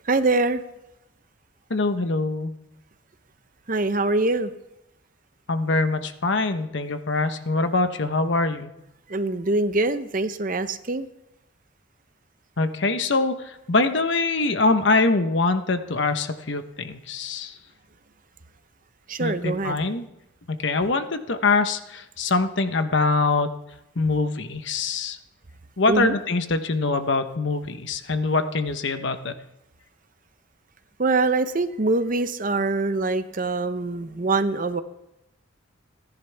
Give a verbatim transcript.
Hi there. Hello, hello. Hi, how are you? I'm very much fine. Thank you for asking. What about you? How are you? I'm doing good. Thanks for asking. Okay, so by the way, um, I wanted to ask a few things. Sure, Would be go ahead. fine? Okay, I wanted to ask something about movies. What are the Mm-hmm. things that you know about movies, and what can you say about that? Well, I think movies are like um, one of